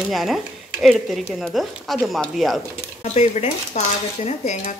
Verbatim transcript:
ഞാൻ എടുത്തിരിക്കുന്നത് അത് മതിയാകും. അപ്പോൾ ഇവിടെ പാകത്തിന് തേങ്ങ